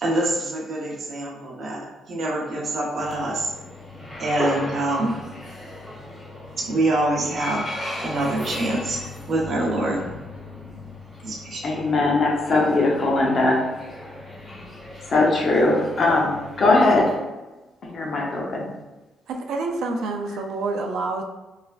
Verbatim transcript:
And this is a good example of that. He never gives up on us. And um, we always have another chance with our Lord. Amen. That's so beautiful, Linda. So true. Um, go ahead. I hear your mic open. I, th- I think sometimes the Lord allows